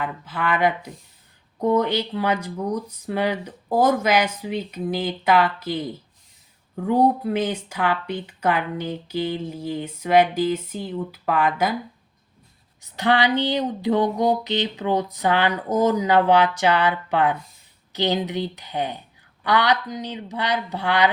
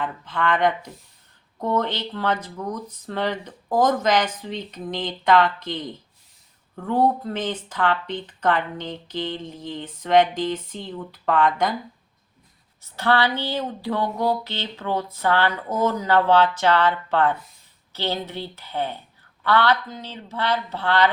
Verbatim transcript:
भारत को एक मजबूत, समृद्ध और वैश्विक नेता के रूप में स्थापित करने के लिए स्वदेशी उत्पादन, स्थानीय उद्योगों के प्रोत्साहन और नवाचार पर केंद्रित है। आत्मनिर्भर भारत